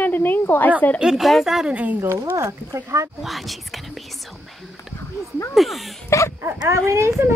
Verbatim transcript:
At an angle. Well, I said it better... is at an angle. Look, it's like how. Watch, he's gonna be so mad. No, he's not. uh, uh, we need some.